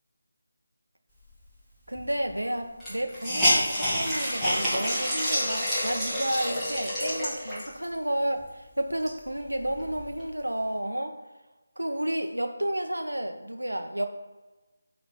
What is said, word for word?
근데 내, 앞- 내 부모가 자취를 나를 엄마한테 게임하고 자꾸 사는 걸 옆에서 보는 게 너무너무 힘들어. 어? 그 우리 옆동에 사는 누구야? 옆